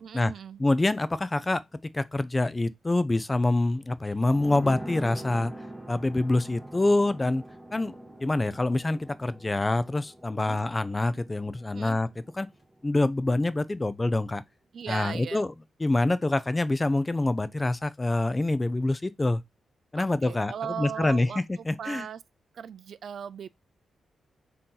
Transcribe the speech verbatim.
Mhm Nah, mhm. kemudian apakah Kakak ketika kerja itu bisa mem apa ya, mengobati rasa, eee, baby blues itu dan kan gimana ya, kalau misalkan kita kerja terus tambah Mhm anak gitu ya, ngurus mhm. anak, itu kan udah bebannya berarti double dong, Kak. Iya Nah, itu iya. gimana tuh Kakaknya bisa mungkin mengobati rasa, eee, ini baby blues itu? Kenapa tuh, Oke, Kak? Aku penasaran kalau nih. waktu pas kerja eee, beb